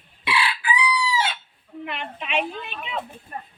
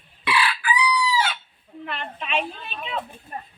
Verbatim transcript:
না তাই